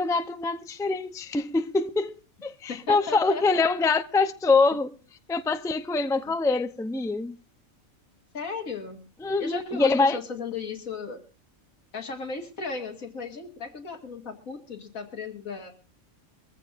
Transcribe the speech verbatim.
O gato é um gato diferente. Eu falo que ele é um gato cachorro. Eu passei com ele na coleira, sabia? Sério? Uhum. Eu já vi outras pessoas vai... fazendo isso. Eu achava meio estranho, assim. Eu falei, gente, será que o gato não tá puto de estar preso da...